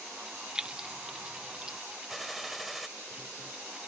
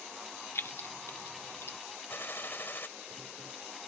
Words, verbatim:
(no speech)